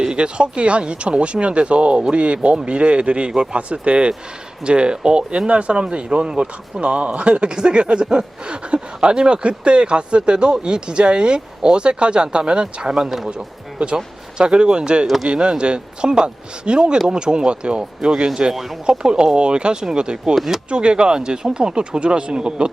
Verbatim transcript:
이게 석이 한 이천오십 년대서 우리 먼 미래 애들이 이걸 봤을 때 이제 어 옛날 사람들 이런 걸 탔구나 이렇게 생각하잖아. 아니면 그때 갔을 때도 이 디자인이 어색하지 않다면 잘 만든 거죠. 음. 그렇죠? 자, 그리고 이제 여기는 이제 선반 이런 게 너무 좋은 것 같아요. 여기 이제 어, 커플 어 이렇게 할 수 있는 것도 있고, 이쪽에가 이제 송풍을 또 조절할 수 있는 거 몇